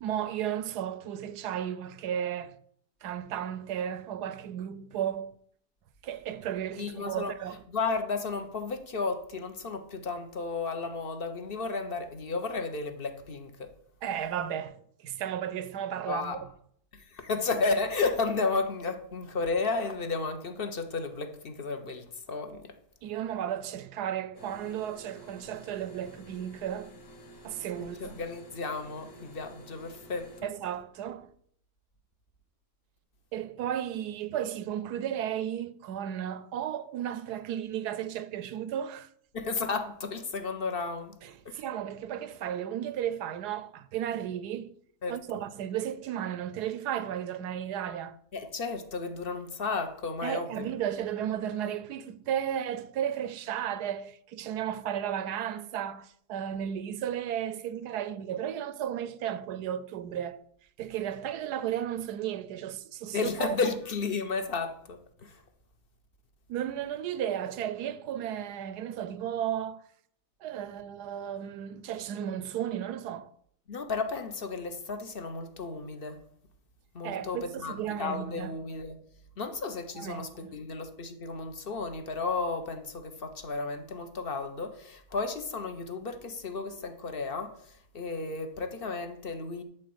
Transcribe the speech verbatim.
Ma io non so, tu se c'hai qualche cantante o qualche gruppo che è proprio il Io tuo, sono, però. guarda, sono un po' vecchiotti, non sono più tanto alla moda, quindi vorrei andare, io vorrei vedere le Blackpink. Eh, vabbè, che stiamo, di che stiamo parlando? Ah, cioè, andiamo in in Corea e vediamo anche un concerto delle Blackpink, sarebbe il sogno. Io mi vado a cercare quando c'è il concerto delle Blackpink a Ci Seoul. organizziamo il viaggio, perfetto. Esatto. E poi, poi sì, concluderei con o un'altra clinica se ci è piaciuto. Esatto, il secondo round. Sì, amo, perché poi che fai? Le unghie te le fai, no? Appena arrivi, poi Certo. sono passate due settimane, non te le rifai prima di tornare in Italia. Eh, certo che durano un sacco, ma è Eh, ovvio. capito? Cioè, dobbiamo tornare qui tutte, tutte refresciate, che ci andiamo a fare la vacanza, eh, nelle isole semi-caraibiche. Però io non so com'è il tempo lì a ottobre, perché in realtà io della Corea non so niente, cioè, so Del, solo... del clima, esatto. Non, non ho idea, cioè lì è come, che ne so, tipo... ehm, cioè ci sono i monsoni, non lo so. No, però penso che le estati siano molto umide, Eh, molto questo pesanti, calde e sicuramente. umide. Non so se ci sono spe- Sicuramente. nello specifico monsoni, però penso che faccia veramente molto caldo. Poi ci sono youtuber che seguo che sta in Corea e praticamente lui